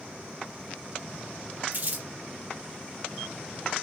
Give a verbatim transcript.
(no speech)